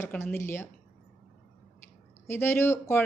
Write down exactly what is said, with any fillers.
ചേർക്കണമെന്നില്ല. ഇതൊരു